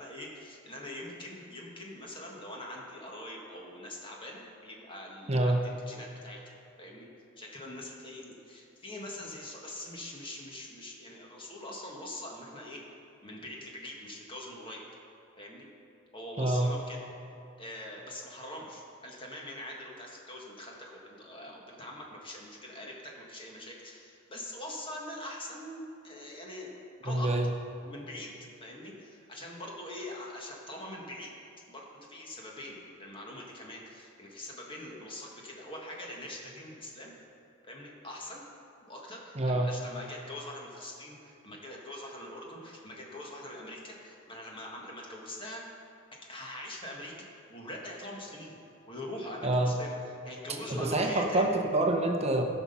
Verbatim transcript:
إيه، إن أنا يمكن يمكن مثلًا لو أنا عندي قرايب أو ناس تعبانة، يبقى ال عندي آه. الجينات بتاعتهم فاهمني؟ عشان كده الناس هتلاقي ال في مثلًا زي الص بس مش مش مش مش يعني الرسول أصلًا وصّى إن إحنا إيه، من بعيد لبعيد مش نتجوّز من قريب فاهمني؟ هو وصّانا آه. بكده. آآ بس ما حرّمش، قال تمام يعني عادي لو أنت عايز تتجوّز بنت خالتك أو بنت آآ أو بنت عمك ما فيش أي مشكلة، قريبتك ما فيش أي مشاكل، بس وصّى إن الأحسن آآ يعني على من الأرض، بعيد. من بعيد فاهمني؟ عشان برضه إيه، ع عشان طالما من بعيد برضه أنت في سببين للمعلومة دي كمان، يعني في سببين اللي وصّاك بكده، أول حاجة لنشر دين الإسلام فاهمني، أحسن وأكتر. لمّا آه. نش لمّا آجي أتجوّز واحدة من فلسطين، لمّا آجي أتجوّز واحدة من الأردن، لمّا آجي أتجوّز واحدة من أمريكا، ما أنا لمّا عم لمّا اتجوّزتها أك هاعيش في أمريكا وولادها هيطلعوا مسلمين ويروحوا أماكن آه. مسلمة، هيتجوّزوا طب صحيح أمريكية فكرت تاني. في حوار إن أنت